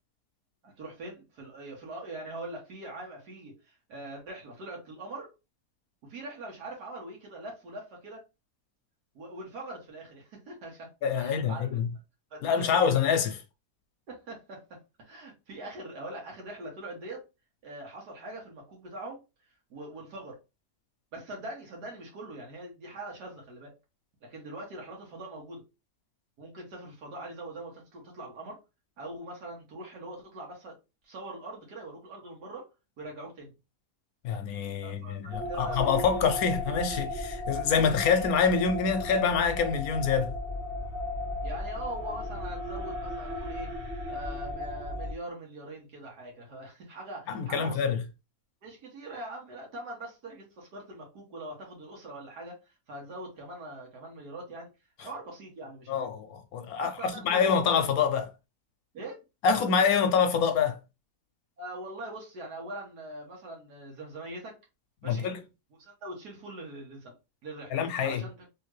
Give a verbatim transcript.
هتروح فين في ال... في ال... يعني هقول لك في عام في آه، رحله طلعت للقمر، وفي رحله مش عارف عملوا ايه كده، لفوا لفه كده و- وانفجرت في الاخر. مش عارف ايه ده، ايه عارف ده؟ انت. لا مش عاوز، انا اسف. في اخر اقول لك اخر رحله طلعت ديت، آه، حصل حاجه في المكوك بتاعهم و- وانفجر. بس صدقني صدقني مش كله، يعني هي دي حاله شاذه خلي بالك. لكن دلوقتي رحلات الفضاء موجوده، ممكن تسافر في الفضاء عادي، زي زي ما قلت لك، تطلع تطلع القمر، او مثلا تروح اللي هو تطلع بس تصور الارض كده، يوروك الارض من بره ويرجعوك تاني. يعني ف- ف- فانت لو هبقى لو افكر فيها ماشي. زي ما تخيلت ان معايا مليون جنيه، تخيل بقى معايا كام مليون زياده. يعني اه هو مثلا هتزود مثلا نقول ايه، آه م- مليار مليارين كده حاجه. حاجه يا عم حاجه كلام بسيطه، فارغ. مش كتيره يا عم، لا تمن بس تحجز تذكره المكوك، ولو هتاخد الاسره ولا حاجه فهتزود كمان كمان مليارات يعني. حوار بسيط يعني، مش قوي. اه، اخد فصدقني معايا ايه وانا طالع الفضاء بقى؟ ايه. اخد معايا ايه وانا طالع الفضاء بقى؟ آه والله بص، يعني اولا آه، مثلا آه، زمزميتك ماشي، منطقي. وسندوتشين فول لل- للزمن للرحله، كلام حقيقي. علشان تبقى